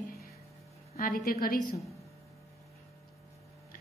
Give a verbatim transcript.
આ રીતે કરીશું।